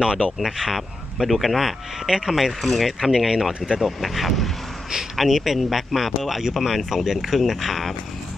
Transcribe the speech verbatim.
หน่อดกนะครับมาดูกันว่าเอ๊ะทำไมทำไงทำยังไงหน่อถึงจะดกนะครับอันนี้เป็นแบ็กมาเพิลอายุประมาณสองเดือนครึ่งนะครับ